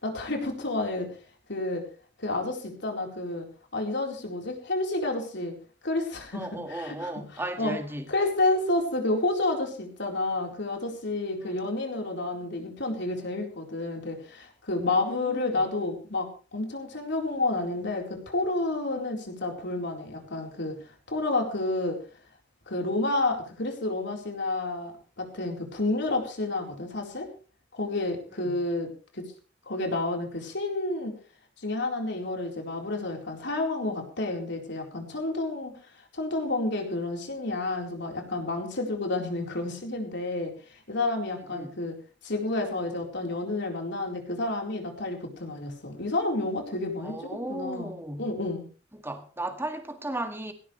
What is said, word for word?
나탈리 포트만의 그, 그 아저씨 있잖아. 그, 아, 이 아저씨 뭐지? 햄식이 아저씨. 크리스, 어, 어, 어, 어. 알지, 어, 알지. 크리스 햄스워스 그 호주 아저씨 있잖아. 그 아저씨 그 연인으로 나왔는데 이 편 되게 재밌거든. 근데 그 마블을 나도 막 엄청 챙겨본 건 아닌데 그 토르는 진짜 볼만해. 약간 그 토르가 그 그 로마 그 그리스 로마 신화 같은 그 북유럽 신화거든 사실. 거기에 그, 그 거기에 나오는 그 신 중에 하나인데 이거를 이제 마블에서 약간 사용한 것 같아. 근데 이제 약간 천둥 천둥번개 그런 신이야. 그래서 막 약간 망치 들고 다니는 그런 신인데 이 사람이 약간 응. 그 지구에서 이제 어떤 연인을 만나는데 그 사람이 나탈리 포트만이었어. 이 사람 영화 되게 많이 찍었구나. 오. 응, 응. 그러니까 나탈리 포트만이